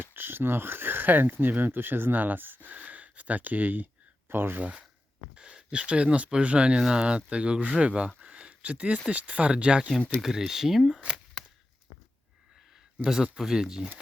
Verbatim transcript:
no chętnie bym tu się znalazł w takiej porze. Jeszcze jedno spojrzenie na tego grzyba. Czy ty jesteś twardziakiem tygrysim? Bez odpowiedzi.